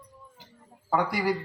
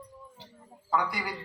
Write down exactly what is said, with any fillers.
ప్రతి